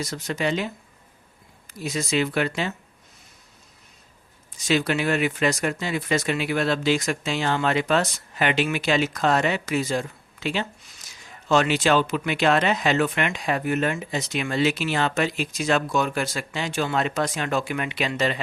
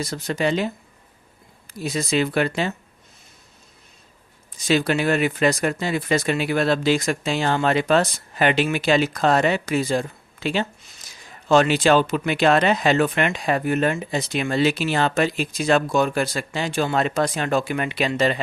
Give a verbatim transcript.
सबसे पहले इसे सेव करते हैं। सेव करने के बाद रिफ़्रेश करते हैं। रिफ़्रेश करने के बाद आप देख सकते हैं यहाँ हमारे पास हेडिंग में क्या लिखा आ रहा है, प्रिजर्व, ठीक है। और नीचे आउटपुट में क्या आ रहा है, hello friend have you learned H T M L. लेकिन यहाँ पर एक चीज़ आप गौर कर सकते हैं, जो हमारे पास यहाँ डॉक्यूमेंट के अंदर है